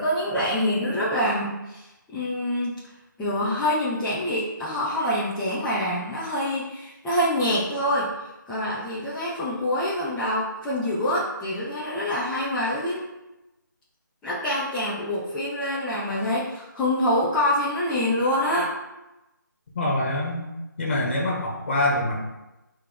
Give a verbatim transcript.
Có những bạn thì nó rất là, ừm, kiểu, hơi nhàm chán thì nó hông hông phải nhàm chán mà nó hơi nó hơi nhạt thôi. Còn lại thì tui thấy phần cuối, phần đầu, phần giữa thì tui thấy nó rất là hay và tui thích. Nó cao trào của bộ phim lên làm mình thấy hứng thú coi phim nó liền luôn á. Đúng rồi á, nhưng mà nếu mà bỏ qua về mặt